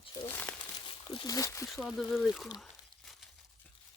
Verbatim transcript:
Все. Тут десь пішла до великого.